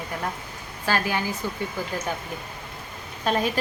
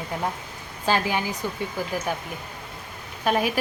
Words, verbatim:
त्याला साधी आणि सोपी पद्धत आपली. चला हे तर